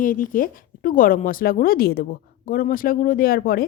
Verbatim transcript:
এদিকে একটু গরম মশলা গুঁড়ো দিয়ে দেবো। গরম মশলা গুঁড়ো দেওয়ার পরে